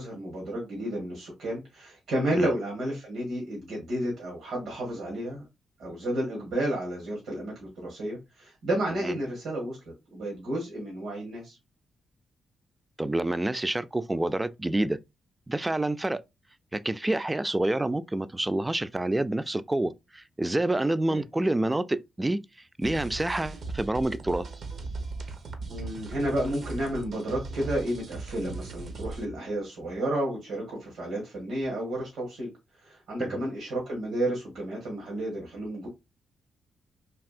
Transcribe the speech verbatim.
تظهر مبادرات جديدة من السكان، كمان لو الأعمال الفنية دي اتجددت أو حد حافظ عليها أو زاد الإقبال على زيارة الأماكن التراثية، ده معناه إن الرسالة وصلت وبقت جزء من وعي الناس. طب لما الناس يشاركوا في مبادرات جديدة ده فعلا فرق، لكن في أحياء صغيرة ممكن ما توصلهاش الفعاليات بنفس القوة. إزاي بقى نضمن كل المناطق دي ليها مساحة في برامج التراث؟ مم، هنا بقى ممكن نعمل مبادرات كده إيه متقفلة، مثلا تروح للأحياء الصغيرة وتشاركهم في فعاليات فنية أو ورش توثيق. عندك كمان إشراك المدارس والجمعيات المحلية، ده بيخليهم جو-